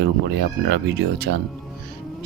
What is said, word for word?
এর উপরে আপনারা ভিডিও চান